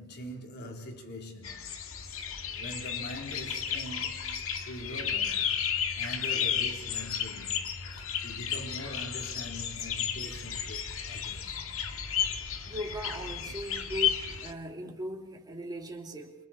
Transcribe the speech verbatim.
change a situation. When the mind is trained through yoga, anger reduces naturally. We become more understanding and patient with others. Yoga also improves uh, improve relationship.